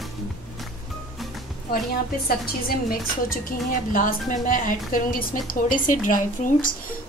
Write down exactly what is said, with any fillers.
और यहाँ पे सब चीज़ें मिक्स हो चुकी हैं। अब लास्ट में मैं ऐड करूँगी इसमें थोड़े से ड्राई फ्रूट्स